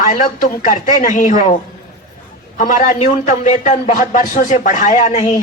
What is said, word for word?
dialogue तुम करते नहीं हो, हमारा न्यूनतम वेतन बहुत वर्षों से बढ़ाया नहीं